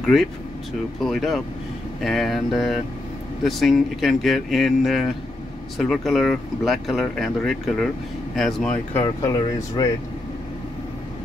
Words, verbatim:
grip to pull it up, and uh, this thing you can get in uh, silver color, black color and the red color, as my car color is red.